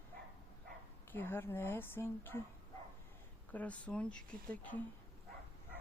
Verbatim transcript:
Які гарнесенькі красунчики такі.